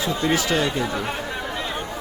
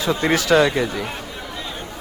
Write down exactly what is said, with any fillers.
একশো তিরিশ টাকা কেজি।